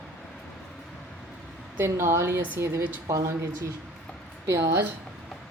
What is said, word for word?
ਤੇ ਨਾਲ ਹੀ ਅਸੀਂ ਇਹਦੇ ਵਿੱਚ ਪਾ ਲਾਂਗੇ ਜੀ ਪਿਆਜ਼